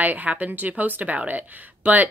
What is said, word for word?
I happened to post about it. But